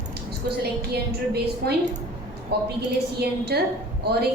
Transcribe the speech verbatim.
इसको सेलेक्ट किया, enter base point, copy के लिए सी एंटर, और एक